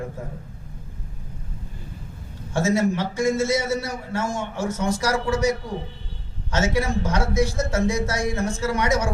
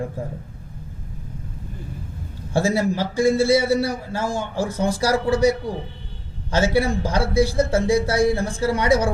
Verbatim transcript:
ಹೇಳ್ತಾರೆ. ಅದನ್ನು ಮಕ್ಕಳಿಂದಲೇ ಅದನ್ನು ನಾವು ಅವ್ರಿಗೆ ಸಂಸ್ಕಾರ ಕೊಡಬೇಕು. ಅದಕ್ಕೆ ನಮ್ಮ ಭಾರತ ದೇಶದಲ್ಲಿ ತಂದೆ ತಾಯಿ ನಮಸ್ಕಾರ ಮಾಡಿ ಹೊರ